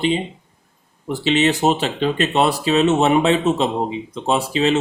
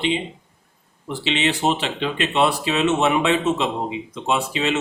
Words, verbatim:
होती है, उसके लिए सोच सकते हो कि कॉस की वैल्यू वन बाई टू कब होगी। तो कॉस की वैल्यू